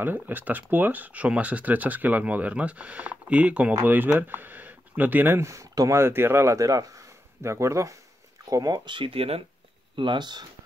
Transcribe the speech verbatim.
¿vale? Estas púas son más estrechas que las modernas y, como podéis ver, no tienen toma de tierra lateral, ¿de acuerdo? Como si tienen las